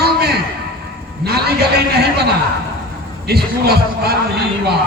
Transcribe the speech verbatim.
में नाली गली नहीं बना, स्कूल अस्पताल नहीं हुआ।